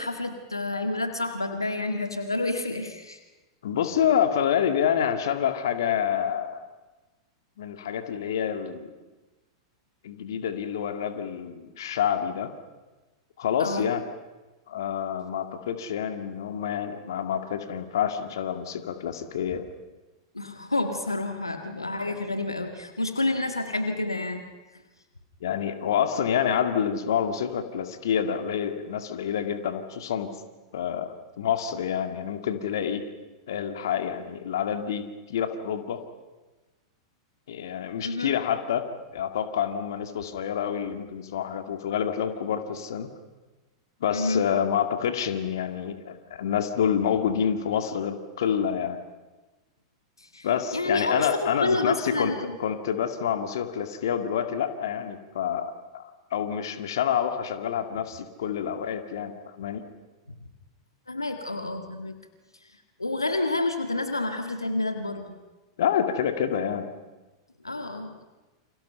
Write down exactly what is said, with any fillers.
حفلة عيد ميلاد صاحبك ده يعني هتشغلوا ايه في الاخر؟ بص، في الغالب يعني هنشغل حاجة من الحاجات اللي هي الجديدة دي، اللي هو الراب الشعبي ده. خلاص اه. يعني. آه ما اعتقدش يعني ان هم يعني ما ما اعتقدش ما ينفعش نشغل موسيقى كلاسيكية. هو بصراحة هتبقى حاجة غريبة قوي، مش كل الناس هتحب كده يعني. يعني هو اصلا يعني عدد اللي بيسمعوا الموسيقى الكلاسيكية ده قليل، ناس قليلة جدا، خصوصا في في مصر. يعني يعني ممكن تلاقي الح... يعني الأعداد دي كتيرة في أوروبا، يعني مش كتيرة مهم. حتى. يعني أتوقع إن هم نسبة صغيرة أوي اللي ممكن يسمعوا حاجات، وفي الغالب هتلاقيهم كبار في السن. بس آه، مهم. ما أعتقدش إن يعني الناس دول موجودين في مصر غير قلة يعني. بس يعني يعني هو مش في أنا أنا ذات كل نفسي كنت مثلا. كنت بسمع موسيقى كلاسيكية، ودلوقتي لأ يعني. ف أو مش مش أنا هروح أشغلها بنفسي في كل الأوقات، يعني فاهماني؟ فهماك اه اه فهماك. وغير ان هي مش متناسبة مع حفلة عيد ميلاد برضه. لا، ده كده كده يعني. اه اه.